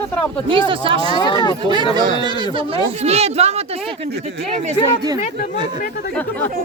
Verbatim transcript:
Ние с Саша. Ние двамата се кандидатираме за един.